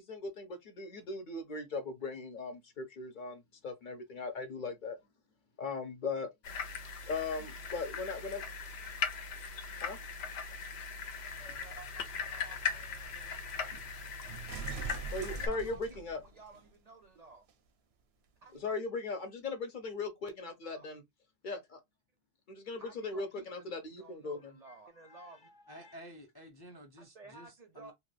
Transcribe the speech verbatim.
single thing, but you do you do do a great job of bringing um scriptures on stuff and everything. I, I do like that. Um, but um, but when I when I huh? Wait, sorry, you're breaking up. Sorry, you're breaking up. I'm just gonna bring something real quick, and after that, then yeah, I'm just gonna bring something real quick, and after that, then you can go again. Hey, hey, hey, Gino, just just.